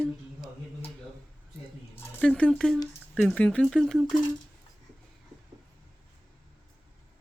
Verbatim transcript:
ตึงตึงตึงตึงตึงตึงตึงตึงตึง